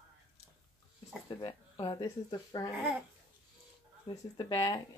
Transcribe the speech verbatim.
This is the back. Well, this is the front. This is the back,